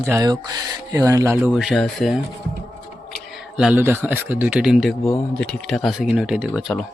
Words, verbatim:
যাই হোক, এখানে লালু বসে আছে। লালু দেখা আজকে দুইটা ডিম দেখবো যে ঠিকঠাক আছে কিনা, ওইটাই দেখবো। চলো।